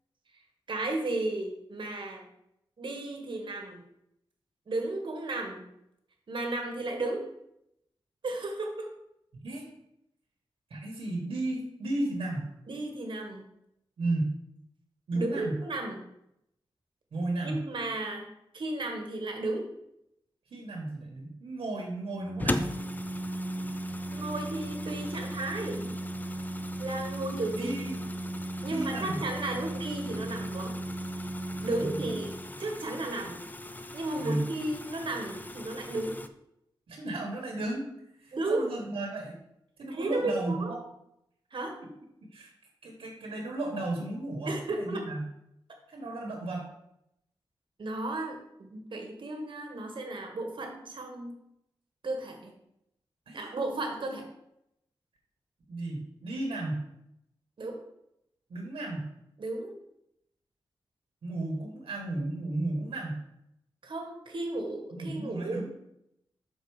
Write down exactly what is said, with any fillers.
Cái gì mà đi thì nằm, đứng cũng nằm, mà nằm thì lại đứng? Ê, cái gì đi đi thì nằm? Đi thì nằm, Ừ, đứng đứng nằm, cũng nằm, ngồi nằm. nhưng mà khi nằm thì lại đứng. Khi nằm thì lại đứng, ngồi ngồi nó có nằm không? Ngồi thì tùy trạng thái, là ngồi kiểu gì, đi nhưng đi mà chắc nằm. chắn là lúc đi thì nó nằm rồi, đứng thì chắc chắn là nằm, nhưng mà một Ừ. khi nó nằm thì nó lại đứng. Nào nó lại đứng? Sao nó Đứng, ngược đời vậy? Thế nó có thế nó lộn mới đầu đúng khó. không? Hả? Cái cái cái đấy nó lộn đầu xuống ngủ không hay là như nào? Hay nó là động vật? Nó, gợi ý tiếp nhá, nó sẽ là bộ phận trong cơ thể, à, bộ phận cơ thể. Gì đi nằm, Đúng. đứng nằm, Đứng. ngủ cũng à ngủ ngủ ngủ cũng nằm? Không, khi ngủ, Ngủ khi ngủ lại ngủ đứng.